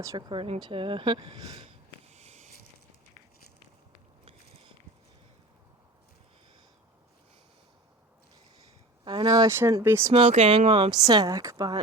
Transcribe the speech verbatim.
This recording too. I know I shouldn't be smoking while I'm sick, but